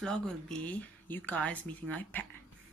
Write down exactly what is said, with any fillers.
vlog will be you guys meeting my pet.